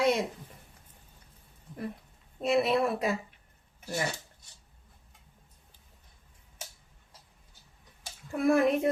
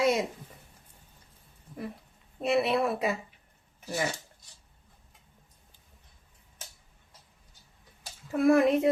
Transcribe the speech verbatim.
Nghe em không cả nè. Come on,